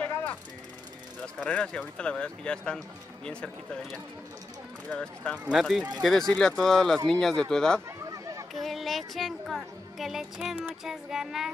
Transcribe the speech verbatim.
de las carreras y ahorita la verdad es que ya están bien cerquita de ella. Y la verdad es que están Nati, ¿qué decirle a todas las niñas de tu edad? Que le echen, que le echen muchas ganas